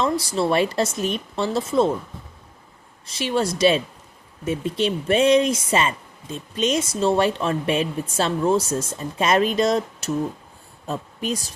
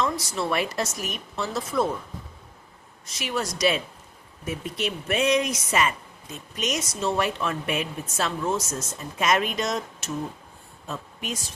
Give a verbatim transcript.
found Snow White asleep on the floor. She was dead. They became very sad. They placed Snow White on bed with some roses and carried her to a peaceful